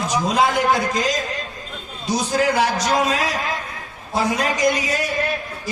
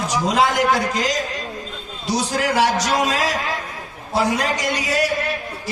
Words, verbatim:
झोला लेकर के दूसरे राज्यों में पढ़ने के लिए